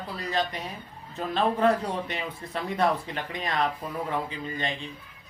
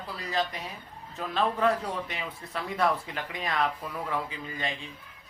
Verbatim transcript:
आपको मिल जाते हैं। जो नौ ग्रह जो होते हैं उसकी संविधा, उसकी लकड़ियाँ आपको नौ ग्रहों की मिल जाएगी।